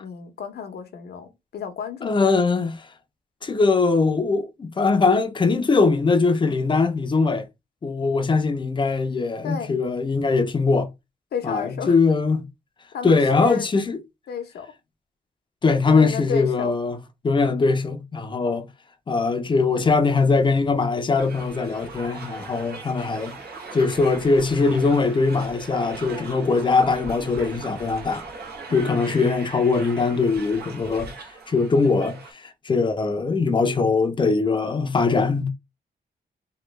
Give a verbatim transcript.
嗯，观看的过程中比较关注的？呃，这个我反正反正肯定最有名的就是林丹李宗伟，我我我相信你应该也这对，个应该也听过非常啊，耳熟，这个他们对，然后是其实对手，对他们永远的是这对手。个永远的对手，然后呃，这我前两天还在跟一个马来西亚的朋友在聊天，然后他们还就是说这个其实李宗伟对于马来西亚这个整个国家打羽毛球的影响非常大，就可能是远远超过林丹对于整个这个中国这个羽毛球的一个发展。